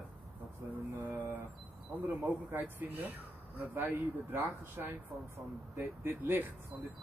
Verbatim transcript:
Dat we een uh, andere mogelijkheid vinden. En dat wij hier de dragers zijn van, van de, dit licht, van dit